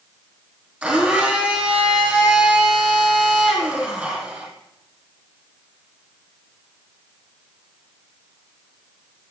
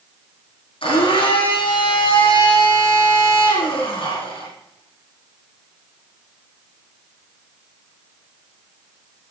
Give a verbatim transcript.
(no speech)